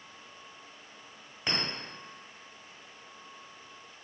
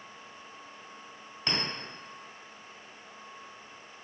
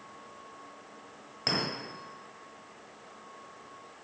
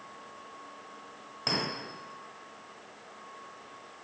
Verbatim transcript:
(no speech)